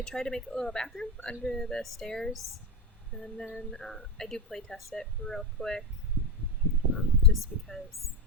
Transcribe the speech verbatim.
try to make a little bathroom under the stairs, and then uh, I do play test it real quick, um, just because